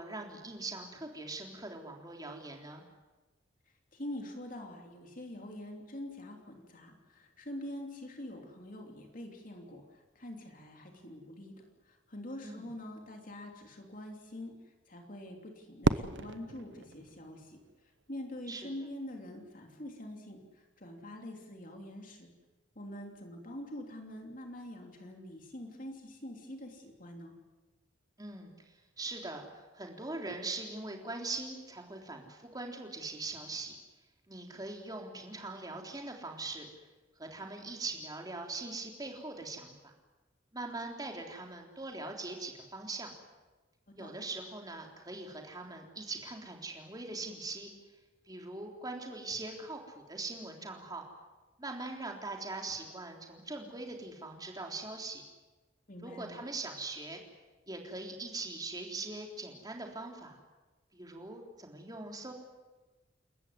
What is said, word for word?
让你印象特别深刻的网络谣言呢？听你说到啊，有些谣言真假混杂，身边其实有朋友也被骗过，看起来还挺无力的。很多时候呢，大家只是关心，才会不停的去关注这些消息。面对身是的。边的人反复相信、转发类似谣言时，我们怎么帮助他们慢慢养成理性分析信息的习惯呢？嗯，是的，很多人是因为关心才会反复关注这些消息。你可以用平常聊天的方式和他们一起聊聊信息背后的想法，慢慢带着他们多了解几个方向。有的好的。时候呢，可以和他们一起看看权威的信息，比如关注一些靠谱的新闻账号，慢慢让大家习惯从正规的地方知道消息。如明白了。果他们想学，也可以一起学一些简单的方法，比如怎么用搜